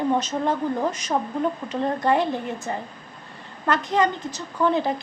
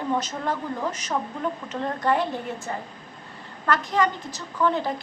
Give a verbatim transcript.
মশলাগুলো সবগুলো পটলের গায়ে লেগে যায়। মাখিয়ে আমি কিছুক্ষণ এটাকে